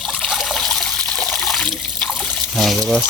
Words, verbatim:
হ্যাঁ বাস